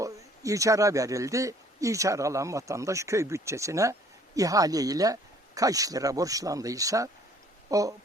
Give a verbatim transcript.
İlk ara verildi. İlk ara alan vatandaş köy bütçesine ihale ile kaç lira borçlandıysa o